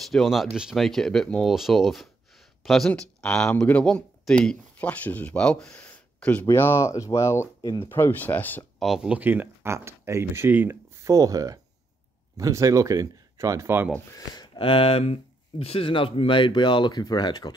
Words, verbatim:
still on that just to make it a bit more sort of pleasant. And we're going to want the flashers as well, because we are as well in the process of looking at a machine for her. When I say looking, trying to find one. Um, the decision has been made, we are looking for a hedge cutter.